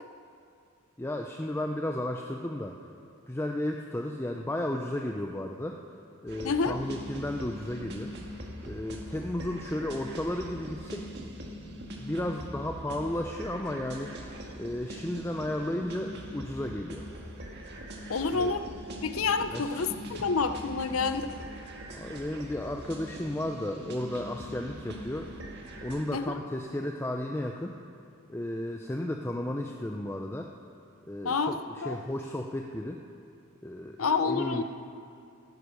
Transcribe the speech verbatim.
Ya şimdi ben biraz araştırdım da güzel bir ev tutarız. Yani bayağı ucuza geliyor bu arada. Ee, tahmin ettiğimden de ucuza geliyor. Ee, Temmuz'un şöyle ortaları gibi gitsek biraz daha pahalılaşıyor ama yani e, şimdiden ayarlayınca ucuza geliyor. Olur olur. Peki yani Kıbrıs'ta mı aklına geldi? Benim bir arkadaşım var da orada askerlik yapıyor. Onun da tam tezkere tarihine yakın. Ee, senin de tanımanı istiyorum bu arada. Ee, çok şey hoş sohbet biri. Ee, Aa, olur. Onun,